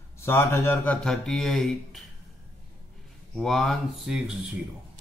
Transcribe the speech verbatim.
साठ हजार का thirty eight one six zero